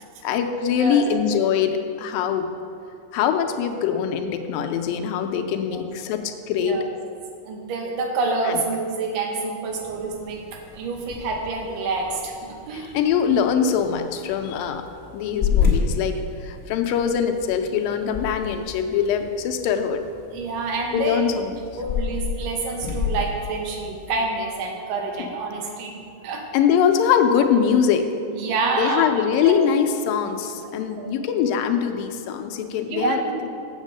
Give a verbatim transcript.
I really enjoyed how how much we've grown in technology and how they can make such great and and you learn so much from uh, these movies, like from Frozen itself. You learn companionship, you learn sisterhood, you learn so much. And they also have good music. They have really nice songs, and you can jam to these songs. You can they are